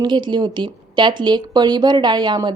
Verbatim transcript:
घेतली होती. त्यातली एक पळीभर डाळ यामध्ये